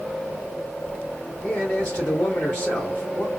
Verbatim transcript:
And as to the woman herself, what